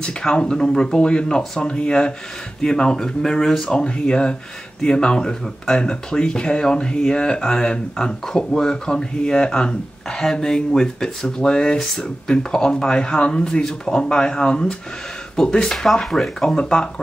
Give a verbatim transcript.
to count the number of bullion knots on here, the amount of mirrors on here, the amount of um, applique on here, um, and cut work on here, and hemming with bits of lace that have been put on by hand. These were put on by hand. But this fabric on the background